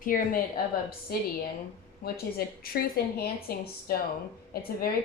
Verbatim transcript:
pyramid of obsidian, which is a truth-enhancing stone. It's a very